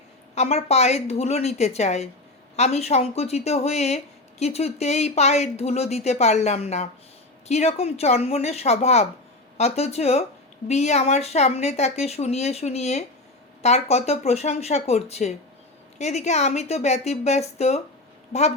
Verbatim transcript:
আমার পায়ের ধুলো নিতে চায়। আমি সংকুচিত হয়ে কিছুতেই পায়ের ধুলো দিতে পারলাম না। কীরকম চনমনে স্বভাব, অথচ বি আমার সামনে তাকে শুনিয়ে শুনিয়ে তার কত প্রশংসা করছে। এদিকে আমি তো ব্যতিব্যস্ত, ভাব